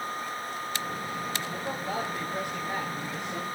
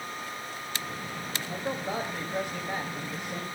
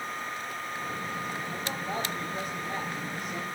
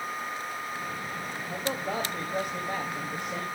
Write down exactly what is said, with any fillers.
What about pressing that?